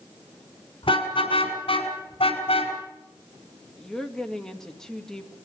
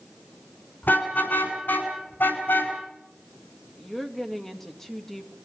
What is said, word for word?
You're getting into too deep